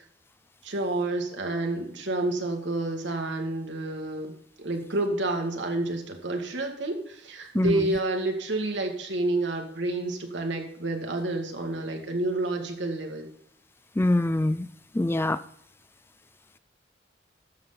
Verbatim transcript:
Chores and drum circles and uh, like group dance aren't just a cultural thing. They Mhm. are literally like training our brains to connect with others on a like a neurological level. Hmm. Yeah.